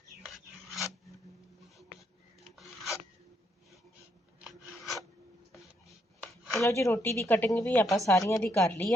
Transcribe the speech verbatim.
ਚਲੋ ਜੀ ਰੋਟੀ ਦੀ ਕਟਿੰਗ ਵੀ ਆਪਾਂ ਸਾਰੀਆਂ ਦੀ ਕਰ ਲਈ।